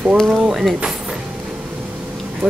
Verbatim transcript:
floral, and it's